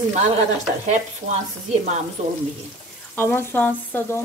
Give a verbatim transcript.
Arkadaşlar hep soğansız yemeğimiz olmuyor. Ama soğansız da